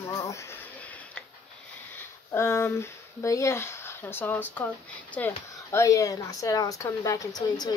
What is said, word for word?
tomorrow. Um, but yeah, that's all I was calling to tell you. Oh yeah, and I said I was coming back in twenty twenty.